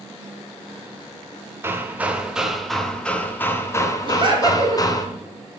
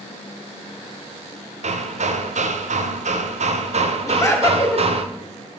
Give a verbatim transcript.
(no speech)